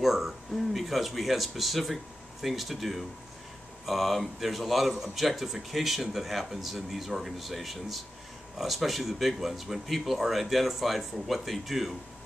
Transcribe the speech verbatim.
were, mm. because we had specific things to do. Um, there's a lot of objectification that happens in these organizations, uh, especially the big ones, when people are identified for what they do